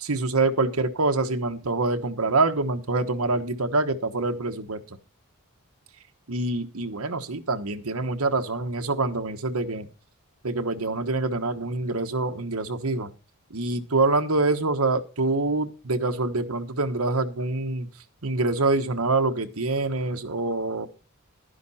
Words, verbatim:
si sucede cualquier cosa, si me antojo de comprar algo, me antojo de tomar algo acá que está fuera del presupuesto. Y, y bueno, sí, también tiene mucha razón en eso cuando me dices de que, de que pues ya uno tiene que tener algún ingreso, ingreso fijo. Y tú hablando de eso, o sea, tú de casual de pronto tendrás algún ingreso adicional a lo que tienes o,